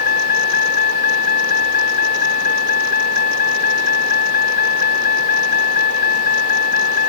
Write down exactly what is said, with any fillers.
(no speech)